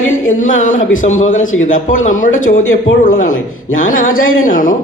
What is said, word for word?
എന്നാണ് അഭിസംബോധന ചെയ്തത്. അപ്പോൾ നമ്മുടെ ചോദ്യം എപ്പോഴുള്ളതാണ്, ഞാൻ ആചാര്യനാണോ